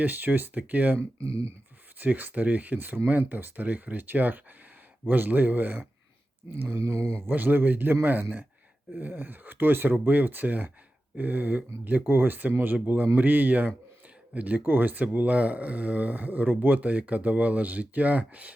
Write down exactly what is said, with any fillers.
Є щось таке в цих старих інструментах, в старих речах важливе, ну, важливе і для мене. Хтось робив це, для когось це може була мрія, для когось це була робота, яка давала життя.